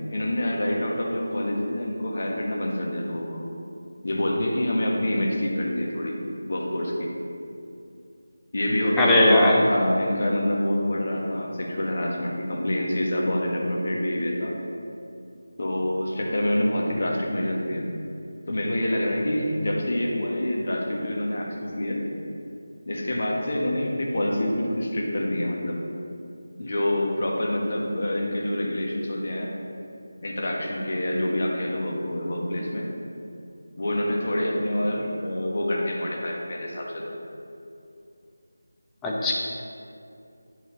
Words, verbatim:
इन्होंने यार right out of the college में इनको हायर करना बंद कर दिया लोगों को, ये बोल के कि हमें अपनी इमेज ठीक करनी है थोड़ी वर्कफोर्स की। ये भी हो अरे गया यार इनका इनका इनका पोल पढ़ रहा था, सेक्सुअल हरासमेंट की कंप्लेंट्स ये सब और इनअप्रोप्रिएट बिहेवियर था, तो उस चक्कर में उन्होंने बहुत ही ड्रास्टिक मेजर्स लिए। तो मेरे को ये लग रहा है कि जब से ये हुआ है, ये ड्रास्टिक जो इन्होंने एक्शंस लिए, इसके बाद से इन्होंने अपनी पॉलिसीज भी थोड़ी स्ट्रिक्ट कर दी है। मतलब जो प्रॉपर मतलब अ, इनके जो रेगुलेशंस होते हैं इंटरेक्शन के या जो भी आप कह लो वर्क प्लेस में, वो इन्होंने थोड़े अपने मतलब अ, वो कर दिए मॉडिफाई मेरे हिसाब से तो। अच्छा